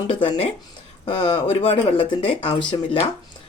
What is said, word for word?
കൊണ്ട് തന്നെ ഒരുപാട് വെള്ളത്തിൻ്റെ ആവശ്യമില്ല.